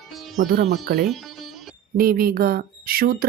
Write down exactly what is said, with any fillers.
ಮಧುರ ಮಕ್ಕಳೇ, ನೀವೀಗ ಶೂದ್ರ